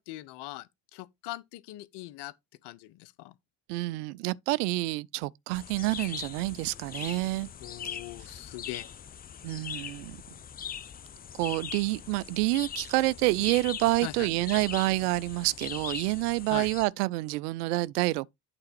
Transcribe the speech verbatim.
っていうのは、直感的にいいなって感じるんですか？うん、やっぱり直感になるんじゃないですかね。おお、すげえ。うーん。こう、りま、理由聞かれて言える場合はいはい。と言えない場合がありますけど、言えない場合はい。は多分自分のだ第六